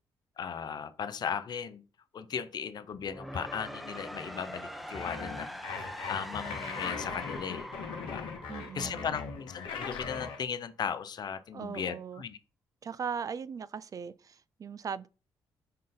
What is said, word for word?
Ah, para sa akin, unti-untiin ang gobyerno paano nila maibabalik yung tiwala ng, ah, mamamayan sa kanila, eh, 'di ba? Kasi parang minsan ang dumi na ng tingin ng tao sa ating gobyerno, Oo, eh. 'tsaka ayun nga kasi yung sab